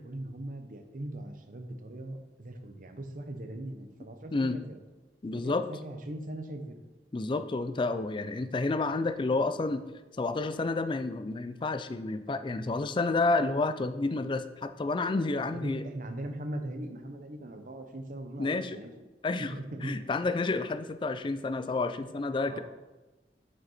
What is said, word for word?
كون ان هم بيعتمدوا على الشباب بطريقه زي الفل. يعني بص، واحد زي لامين يامال سبعتاشر سنه شايف امم. كده، لكن بالظبط. فجاه عشرين سنه شايف كده. بالظبط. وانت أو يعني انت هنا بقى عندك اللي هو اصلا سبعتاشر سنه ده ما ين- ما ينفعش ما ينفع يعني سبعتاشر سنه ده اللي هو هتوديه المدرسه حتى. طب انا عندي يا ابني عندي احنا عندنا محمد هاني، محمد هاني كان اربعة وعشرين سنه وبنقول عليه لسه ناشئ. ناشئ. ايوه. انت عندك ناشئ لحد ستة وعشرين سنه سبعة وعشرين سنه ده ك- اه